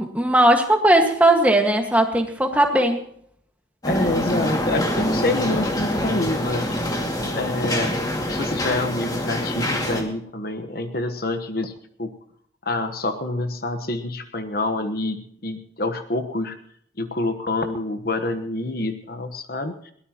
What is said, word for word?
Uma ótima coisa a se fazer, né? Só tem que focar bem. É, exato. Acho que não sei se você tiver amigos artistas aí também, é interessante, às vezes, tipo, ah, só conversar, seja em espanhol ali, e aos poucos ir colocando o Guarani e tal, sabe?